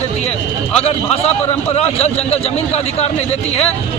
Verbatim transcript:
देती है। अगर भाषा परंपरा जल जंगल जमीन का अधिकार नहीं देती है